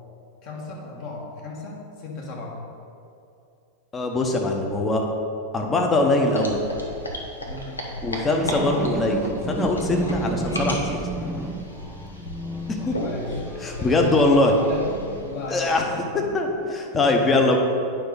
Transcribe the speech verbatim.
خمسة أربعة خمسة ستة سبعة. آه بص يا معلم، هو أربعة ده قليل أوي وخمسة برضه قليل، فأنا هقول ستة علشان سبعة كتير. بجد والله. طيب يلا.